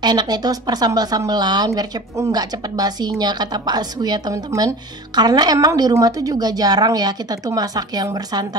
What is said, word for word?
enaknya itu persambal-sambelan biar cep nggak cepet basinya kata Pak Asu ya teman-teman. Karena emang di rumah tuh juga jarang ya kita tuh masak yang bersantan